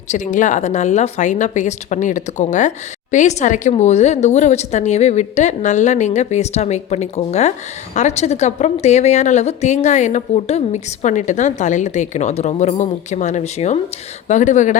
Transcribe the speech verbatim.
சரிங்களா. அதை நல்லா ஃபைனாக பேஸ்ட் பண்ணி எடுத்துக்கோங்க. பேஸ்ட் அரைக்கும் போது இந்த ஊற வச்ச தண்ணியவே விட்டு நல்லா நீங்கள் பேஸ்ட்டாக மேக் பண்ணிக்கோங்க. அரைச்சதுக்கப்புறம் தேவையான அளவு தேங்காய் எண்ணெய் போட்டு மிக்ஸ் பண்ணிவிட்டு தான் தலையில் தேய்க்கணும். அது ரொம்ப ரொம்ப முக்கியமான விஷயம். வகடு வகடாக